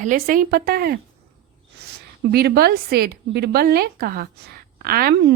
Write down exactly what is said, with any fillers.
पहले से ही पता है। बीरबल सेड, बीरबल ने कहा, आई एम